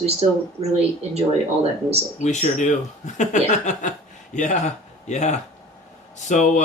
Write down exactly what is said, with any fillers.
we still really enjoy all that music. We sure do. Yeah. yeah, yeah. So... Uh,